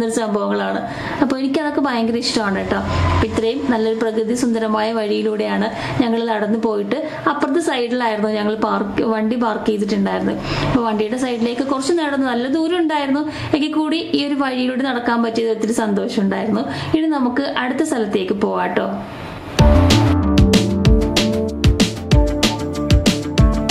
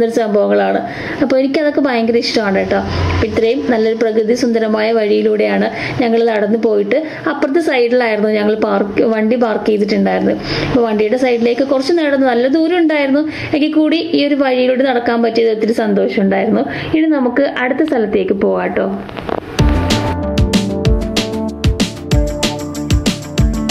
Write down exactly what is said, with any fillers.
സംഭവങ്ങളാണ്. അപ്പോൾ എനിക്കതൊക്കെ ഭയങ്കര ഇഷ്ടമാണ് കേട്ടോ. ഇത്രയും നല്ലൊരു പ്രകൃതി സുന്ദരമായ വഴിയിലൂടെയാണ് ഞങ്ങൾ നടന്നു പോയിട്ട് അപ്പുറത്തെ സൈഡിലായിരുന്നു ഞങ്ങൾ പാർക്ക് വണ്ടി പാർക്ക് ചെയ്തിട്ടുണ്ടായിരുന്നത്. അപ്പോൾ വണ്ടിയുടെ സൈഡിലേക്ക് കുറച്ച് നടന്നു, നല്ല ദൂരം ഉണ്ടായിരുന്നു. എനിക്ക് കൂടി ഈ ഒരു വഴിയിലൂടെ നടക്കാൻ പറ്റിയത് ഒത്തിരി സന്തോഷം ഉണ്ടായിരുന്നു. ഇനി നമുക്ക് അടുത്ത സ്ഥലത്തേക്ക് പോവാട്ടോ.